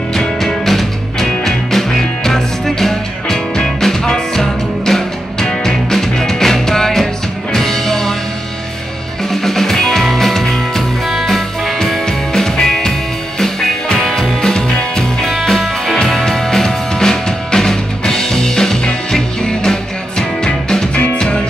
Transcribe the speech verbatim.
(no speech)